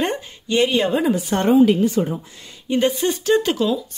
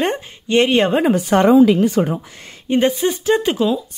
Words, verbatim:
ஏரியாவை நம்ம சரௌண்டிங்னு சொல்கிறோம். இந்த சிஸ்டத்துக்கும்